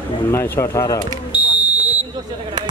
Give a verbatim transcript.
उन्नीस सौ अठारह।